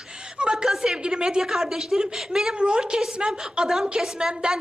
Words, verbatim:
Bakın sevgili medya kardeşlerim, benim rol kesmem, adam kesmemden